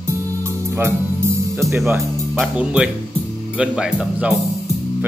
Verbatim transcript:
Vâng, rất tuyệt vời. Bát bốn mươi, gân vải tẩm dầu.